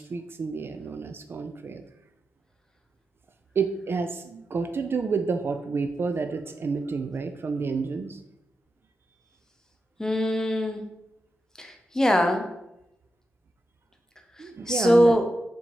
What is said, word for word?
streaks in the air known as contrails. It has got to do with the hot vapor that it's emitting, right, from the engines. Hmm. Yeah. Yeah, So